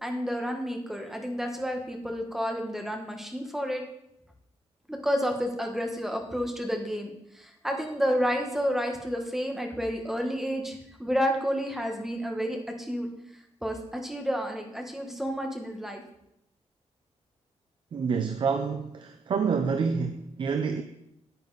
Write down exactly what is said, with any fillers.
and the run maker. I think that's why people call him the run machine for it, because of his aggressive approach to the game. I think the rise or rise to the fame at very early age, Virat Kohli has been a very achieved person, achieved uh, like achieved so much in his life. Yes, from from a very early